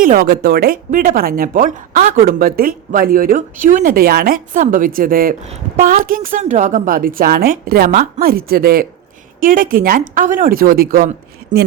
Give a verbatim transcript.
ഈ ലോകത്തോടെ വിട പറഞ്ഞപ്പോൾ ആ കുടുംബത്തിൽ വലിയൊരു ശൂന്യതയാണ് സംഭവിച്ചത്. പാർക്കിൻസൺ രോഗം ബാധിച്ചാണ് രമ മരിച്ചത്. ഇടയ്ക്ക് ഞാൻ അവനോട് ചോദിക്കും,